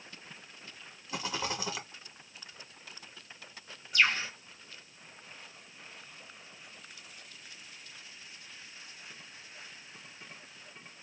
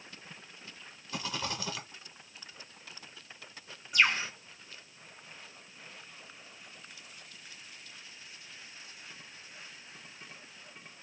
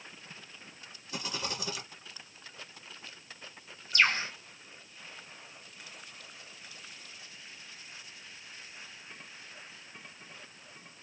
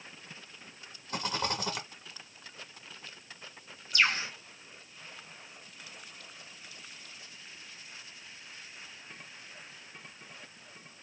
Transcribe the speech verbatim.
(no speech)